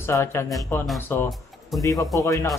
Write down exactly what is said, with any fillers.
sa channel ko, no? So kung di pa po kayo